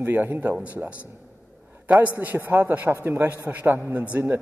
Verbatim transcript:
wir ja hinter uns lassen. Geistliche Vaterschaft im recht verstandenen Sinne